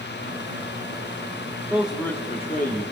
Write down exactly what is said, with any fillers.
Those words betray you.